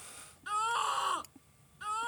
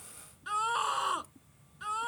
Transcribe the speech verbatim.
(no speech)